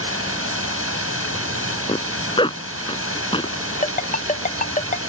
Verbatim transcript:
(no speech)